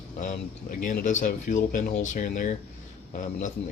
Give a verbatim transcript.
Um, again, it does have a few little pinholes here and there, um, nothing